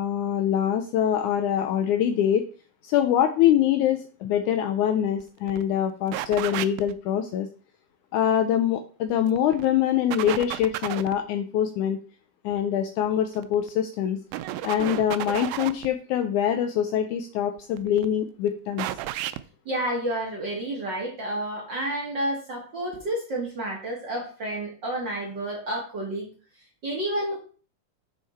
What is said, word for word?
uh, laws uh, are uh, already there. So what we need is better awareness and uh, faster legal process. Uh, the, mo- the more women in leaderships and law enforcement and uh, stronger support systems and uh, mindset shift uh, where a society stops uh, blaming victims. Yeah, you are very right. Uh, and uh, support systems matters. A friend, a neighbor, a colleague, anyone